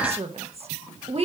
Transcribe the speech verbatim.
servants. We